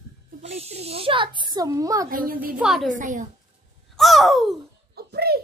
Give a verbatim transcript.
Shut some mother father. Oh!